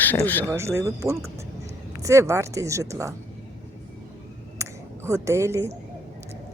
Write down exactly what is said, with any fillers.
Дуже важливий пункт – це вартість житла. Готелі,